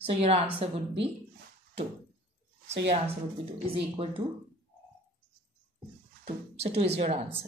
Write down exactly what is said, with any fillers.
So your answer would be two. So your answer would be two is equal to two. So two is your answer.